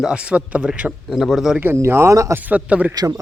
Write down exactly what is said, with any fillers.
இந்த அஸ்வத்த விருட்சம் என்னை பொறுத்த வரைக்கும் ஞான அஸ்வத்த விருட்சம்